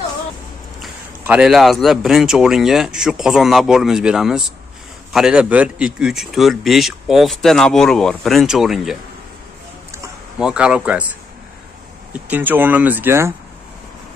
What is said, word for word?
Qaranglar azizlar, birinchi o'ringa shu qozon naborimizni beramiz. Qaranglar bir, ikki, uch, to'rt, besh, olti ta nabori bor birinchi o'ringa. Mo korobkasi. Ikkinchi o'rnimizga